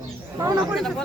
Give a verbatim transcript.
পাওনা